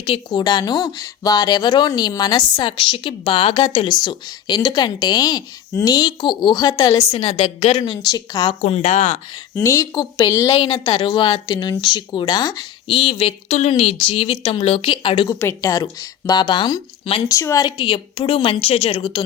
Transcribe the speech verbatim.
కూడాను వారెవరో నీ మనస్సాక్షికి బాగా తెలుసు. ఎందుకంటే నీకు ఊహ తెలిసిన దగ్గర నుంచి కాకుండా నీకు పెళ్ళైన తరువాతి నుంచి కూడా ఈ వ్యక్తులు నీ జీవితంలోకి అడుగుపెట్టారు. బాబా, మంచివారికి ఎప్పుడూ మంచి జరుగుతుంది.